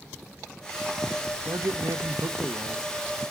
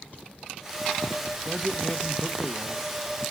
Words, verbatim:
Why didn't you have him cook for you?